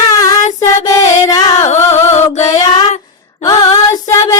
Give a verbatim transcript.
सवेरा हो गया, ओ सवेरा